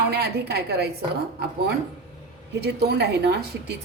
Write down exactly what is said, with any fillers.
लावण्याआधी काय करायचं, आपण हे जे तोंड आहे ना शिट्टीचं